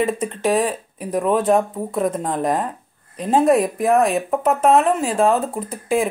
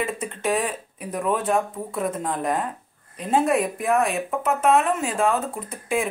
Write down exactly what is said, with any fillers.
எடுத்துக்கிட்டு இந்த ரோஜா பூக்கிறதுனால என்னங்க எப்பயா எப்போ பார்த்தாலும் ஏதாவது கொடுத்துக்கிட்டே